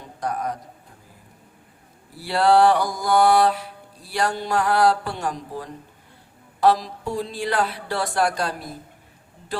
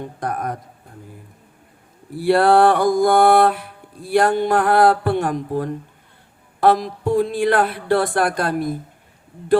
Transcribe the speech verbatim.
taat. Amin. Ya Allah yang Maha Pengampun, ampunilah dosa kami,